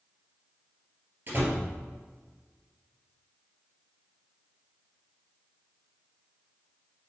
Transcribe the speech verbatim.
(no speech)